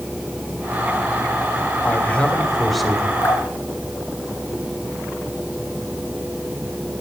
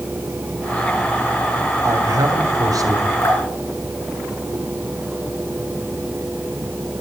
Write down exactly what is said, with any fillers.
I haven't foreseen it.